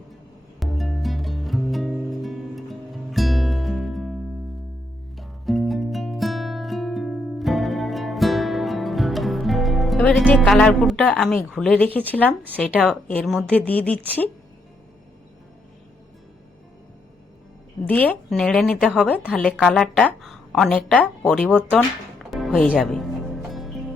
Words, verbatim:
এবারে যে কালার ফুডটা আমি ঘুলে রেখেছিলাম সেটা এর মধ্যে দিয়ে দিচ্ছি, দিয়ে নেড়ে নিতে হবে, তাহলে কালারটা অনেকটা পরিবর্তন হয়ে যাবে।